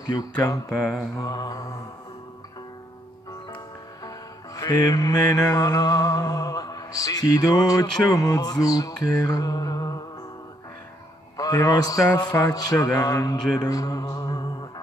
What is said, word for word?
più campana, femmina si dolce come zucchero, però sta faccia d'angelo